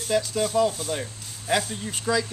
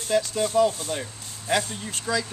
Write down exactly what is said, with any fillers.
that stuff off of there. After you've scraped